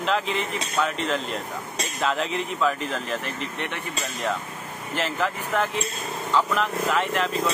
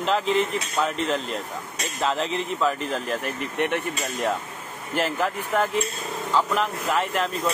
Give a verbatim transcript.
गुंडागिरीची party जाल्ली आसा, एक दादागिरीची पार्टी जाल्ली आसा, एक डिक्टेटरशीप जाल्ली आसा. जेंका दिसता की आपणाक जाय ते आमी